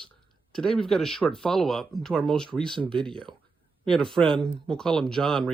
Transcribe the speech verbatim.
Today we've got a short follow-up to our most recent video. We had a friend, we'll call him John,